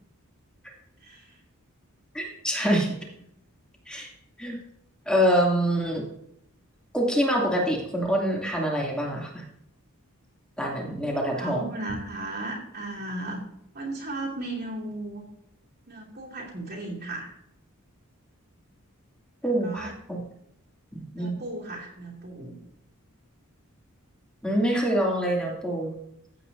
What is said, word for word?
ใช่เอ่อคุกกี้มาปกติคุณอ้นทานอะไรบ้างอะคะร้านนั้นในบรรทัดทอง เวลาคะอ่าอ้นชอบเมนูเนื้อปูผัดผงกะหรี่ค่ะปูแล้วก็ผัดผมอืเนื้อมปูค่ะเนื้อปูอืมไม่เคยลองเลยนะปู